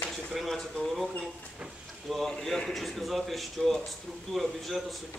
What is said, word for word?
дві тисячі тринадцятого року, то я хочу сказати, що структура бюджету